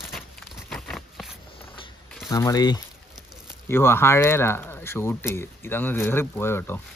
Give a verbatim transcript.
നമ്മൾ ഈ ഈ വാഴയില ഷൂട്ട് ചെയ്ത് ഇതങ്ങ് കയറിപ്പോയോ കേട്ടോ.